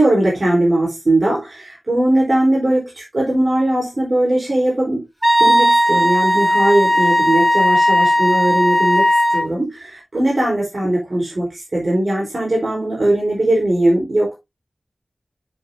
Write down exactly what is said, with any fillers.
da kendimi aslında. Bu nedenle böyle küçük adımlarla aslında böyle şey yapabilmek istiyorum. Yani hani hayır diyebilmek, yavaş yavaş bunu öğrenebilmek istiyorum. Bu nedenle seninle konuşmak istedim. Yani sence ben bunu öğrenebilir miyim? Yok